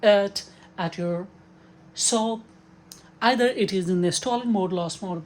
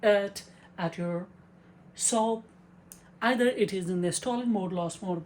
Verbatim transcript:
it at your, so either it is in the stalling mode, lost mode,